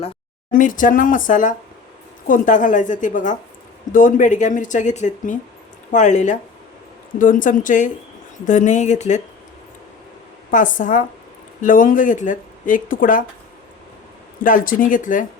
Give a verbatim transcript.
मिरच्यांना मसाला कोणता घालायचा ते बघा. दोन बेडग्या मिरच्या घेतलेत मी वाळलेल्या, दोन चमचे धने घेतलेत, पाच सहा लवंग घेतलेत, एक तुकडा दालचिनी घेतलं आहे,